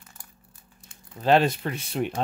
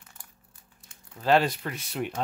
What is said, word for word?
That is pretty sweet.